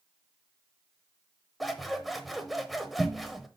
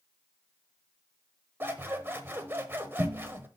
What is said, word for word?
(no speech)